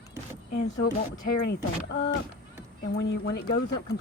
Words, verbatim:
and so it won't tear anything up. And when you when it goes up completely,